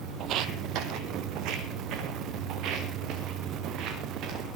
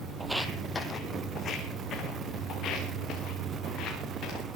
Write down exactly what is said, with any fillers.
(no speech)